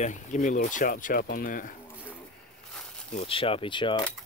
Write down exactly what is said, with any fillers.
Yeah, give me a little chop chop on that. A little choppy chop.